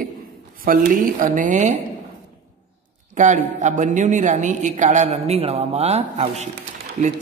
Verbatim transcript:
फल्ली अने काळी आ बंनेवनी रानी ए काळा रंगनी गणवामां आवशे। એટલે